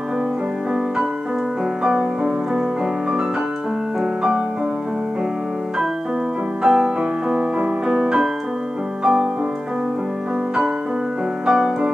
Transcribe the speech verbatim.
(no speech)